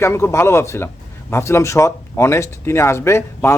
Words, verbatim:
আমি খুব ভালো ভাবছিলাম ভাবছিলাম সৎ অনেস্ট তিনি আসবে